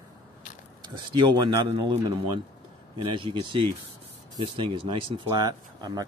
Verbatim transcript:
a steel one, not an aluminum one. And as you can see, this thing is nice and flat. I'm not